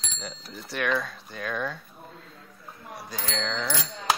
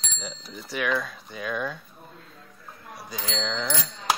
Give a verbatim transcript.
Put it there, there, there.